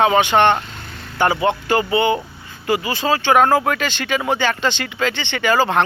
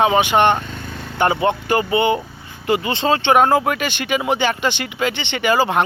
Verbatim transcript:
বসা তার বক্তব্য। তো দুশো চুরানব্বইটা সিটের মধ্যে একটা সিট পেয়েছে, সেটা হলো ভাঙ